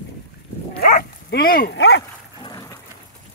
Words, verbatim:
Blue.